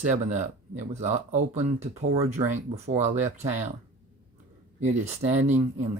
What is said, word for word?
seven up. It was open to pour a drink before I left town. It is standing in the